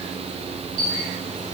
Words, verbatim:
(no speech)